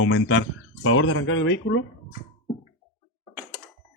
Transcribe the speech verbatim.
Aumentar. Favor de arrancar el vehículo.